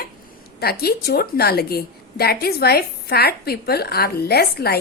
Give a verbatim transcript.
ताकि चोट ना लगे. That is why fat people are less